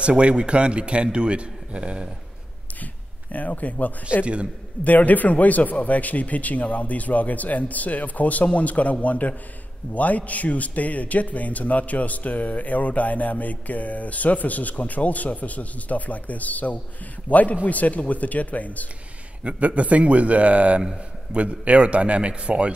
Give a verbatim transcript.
That's the way we currently can do it. Uh, yeah, okay, well, it, them. there are different ways of, of actually pitching around these rockets, and uh, of course someone's going to wonder, why choose jet vanes and not just uh, aerodynamic uh, surfaces, control surfaces and stuff like this? So why did we settle with the jet vanes? The, the thing with, um, with aerodynamic foils